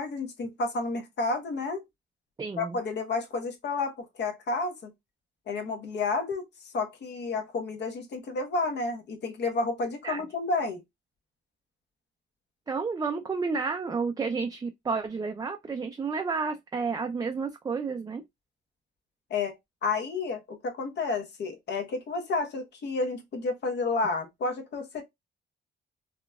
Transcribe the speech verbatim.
A gente tem que passar no mercado, né? Para Sim. poder levar as coisas para lá, porque a casa, ela é mobiliada, só que a comida a gente tem que levar, né? E tem que levar roupa de cama Verdade. também. Então, vamos combinar o que a gente pode levar pra gente não levar é, as mesmas coisas, né? É. Aí, o que acontece? É, o que que você acha que a gente podia fazer lá? Tu acha que você